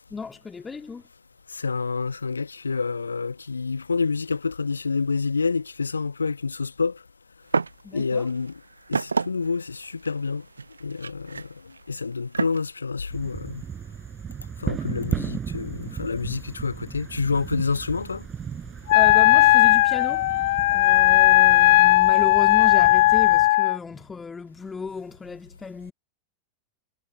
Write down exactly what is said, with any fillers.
Non, je connais pas du tout. C'est un, c'est un gars qui, fait, euh, qui prend des musiques un peu traditionnelles brésiliennes et qui fait ça un peu avec une sauce pop. Et, euh, et c'est tout nouveau, c'est super bien. Et, euh, et ça me donne plein d'inspiration. Euh, enfin, la musique, tout, enfin, la musique et tout à côté. Tu joues un peu des instruments, toi ? euh, bah, Moi, je faisais du piano. Euh, malheureusement, j'ai arrêté parce que entre le boulot, entre la vie de famille,